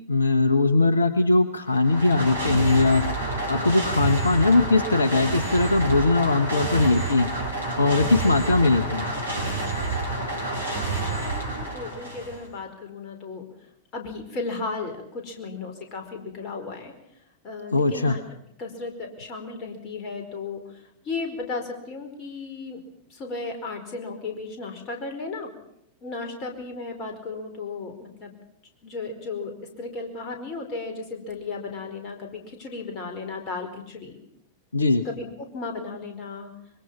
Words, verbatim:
अ, रोज़मर्रा की जो खाने की आदतें हैं या आपका जो खान-पान है वो किस तरह का है? किस तरह का भोजन आप आमतौर पर लेती हैं और किस मात्रा में लेती हैं? भोजन की अगर मैं बात करूँ ना तो अभी फ़िलहाल कुछ महीनों से काफ़ी बिगड़ा हुआ है। अ, ओह! लेकिन अच्छा। हाँ, जब कसरत शामिल रहती है तो ये बता सकती हूँ कि सुबह आठ से नौ के बीच नाश्ता कर लेना। नाश्ता भी मैं बात करूँ तो मतलब जो जो इस तरह के अल्पाहार नहीं होते हैं, जैसे दलिया बना लेना, कभी खिचड़ी बना लेना, दाल खिचड़ी, जी, जी। कभी उपमा बना लेना,